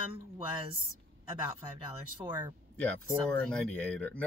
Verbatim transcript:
was about five dollars for yeah, four ninety-eight or no.